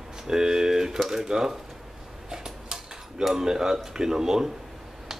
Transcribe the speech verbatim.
כרגע גם מעט קינמון.